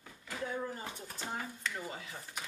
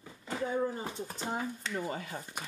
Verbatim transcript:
Did I run out of time? No, I have to.